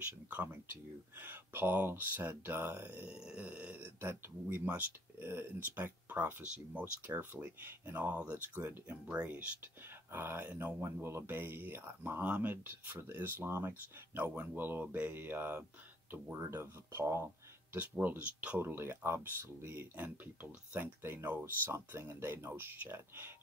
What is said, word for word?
coming to you. Paul said uh, that we must uh, inspect prophecy most carefully, and all that's good embraced. Uh, and no one will obey Muhammad for the Islamics. No one will obey uh, the word of Paul. This world is totally obsolete, and people think they know something and they know shit.